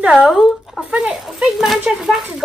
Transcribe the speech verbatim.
No, I think I think Manchester Baxter's got